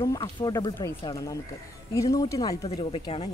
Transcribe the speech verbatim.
Affordable പ്രൈസാണ്. നമുക്ക് ഇരുന്നൂറ്റി നാൽപ്പത് രൂപയ്ക്കാണ്